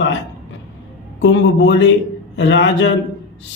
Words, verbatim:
कुंभ बोले राजन